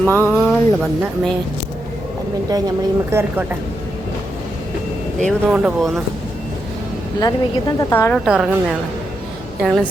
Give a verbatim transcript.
മാളിൽ വന്ന് മേ അതിൻ്റെ നമ്മൾ ഈ കയറിക്കോട്ടെ ദൈവം കൊണ്ട് പോകുന്നു. എല്ലാവരും വിൽക്കുന്നത് താഴോട്ട് ഇറങ്ങുന്നതാണ്. ഞങ്ങൾ